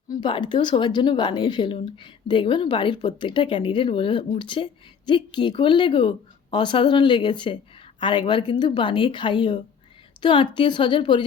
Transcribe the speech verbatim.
বাড়িতেও সবার জন্য বানিয়ে ফেলুন। দেখবেন বাড়ির প্রত্যেকটা ক্যান্ডিডেট বলে উঠছে যে কী করলে গো, অসাধারণ লেগেছে, আর একবার কিন্তু বানিয়ে খাইও। তো আত্মীয় স্বজন পরিজন